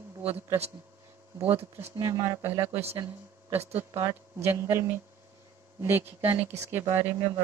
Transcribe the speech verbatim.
बोध प्रश्न। बोध प्रश्न में हमारा पहला क्वेश्चन है, प्रस्तुत पाठ जंगल में लेखिका ने किसके बारे में